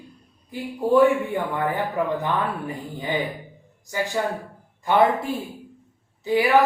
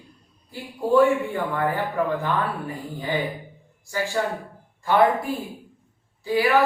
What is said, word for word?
कि कोई भी हमारे यहाँ प्रावधान नहीं है। सेक्शन थर्टी तेरह